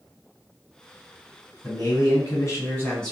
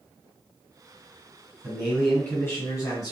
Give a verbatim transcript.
The Malian commissioners answered,